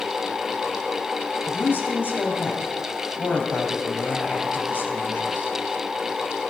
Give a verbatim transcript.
Blue screen still up. Or if I just